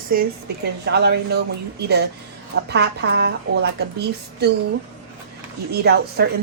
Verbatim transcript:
because y'all already know when you eat a, a pot pie or like a beef stew, you eat out certain